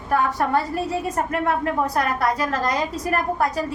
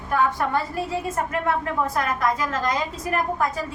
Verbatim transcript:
तो आप समझ लीजिए कि सपने में आपने बहुत सारा काजल लगाया, किसी ने आपको काजल